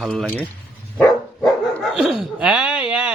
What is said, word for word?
ভালো লাগে।